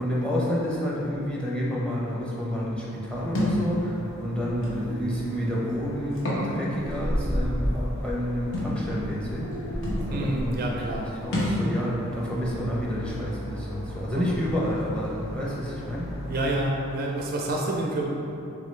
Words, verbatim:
Und im Ausland ist halt irgendwie, da geht man mal, da muss man mal ins Spital oder so und dann ist irgendwie der Boden dreckiger als äh, beim Tankstellen-P C. Mhm, ja, klar. So, ja, da vermisst man dann wieder die Schweiz ein bisschen. So. Also nicht überall, aber weißt du, was ich meine? Ja, ja. Was, was hast du denn für